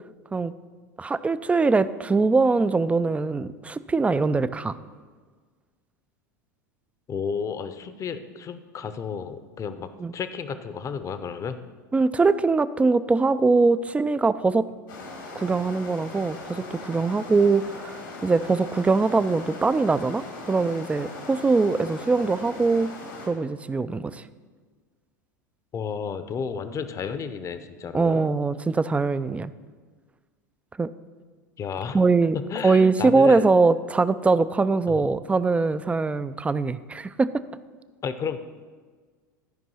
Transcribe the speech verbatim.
그냥 하 일주일에 두 번 정도는 숲이나 이런 데를 가. 오, 아, 숲에, 숲 가서 그냥 막 음. 트레킹 같은 거 하는 거야, 그러면? 음, 트레킹 같은 것도 하고, 취미가 버섯 구경하는 거라서 버섯도 구경하고, 이제 버섯 구경하다 보면 또 땀이 나잖아? 그러면 이제 호수에서 수영도 하고, 그러고 이제 집에 오는 거지. 와, 너 완전 자연인이네, 진짜로. 어, 진짜 자연인이야. 그, 야, 거의, 거의 나는, 시골에서 자급자족 어, 하면서 사는 삶 가능해. 아니, 그럼